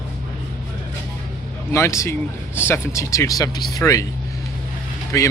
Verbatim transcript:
nineteen seventy-two to seventy-three, B